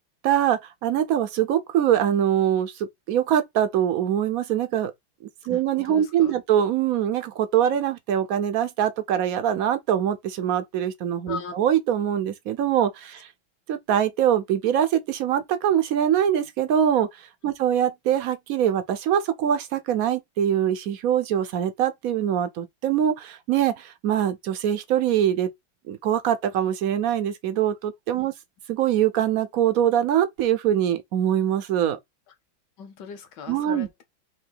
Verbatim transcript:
た、あなたはすごくあの、す良かったと思います。なんか、普通あ、ほんの日本とですか？人だと、うん、なんか断れなくてお金出して後から嫌だなと思ってしまってる人の方がああ。多いと思うんですけど、ちょっと相手をビビらせてしまったかもしれないですけど、ま、そうやってはっきり私はそこはしたくないっていう意思表示をされたっていうのはとってもね、まあ、女性ひとりで怖かったかもしれないですけど、とってもすすごい勇敢な行動だなっていう風に思います。あ、ほんとですか？そはい。れって